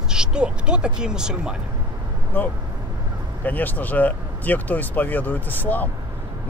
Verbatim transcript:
Что, кто такие мусульмане? Ну, конечно же, те, кто исповедует ислам.